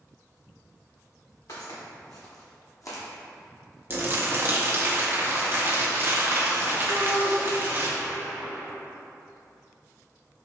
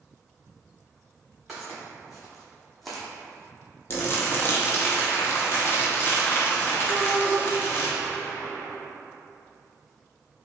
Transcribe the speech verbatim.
(no speech)